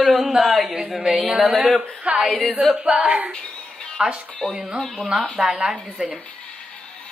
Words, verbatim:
Burunla yüzüme inanırım. Haydi zıpla. Aşk oyunu buna derler güzelim.